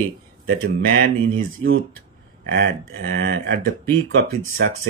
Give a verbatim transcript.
that a man in his youth, at, uh, at the peak of his success,